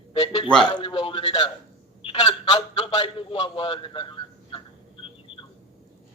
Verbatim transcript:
And this right. is how we rolling it out. Because I, nobody knew who I was, and I,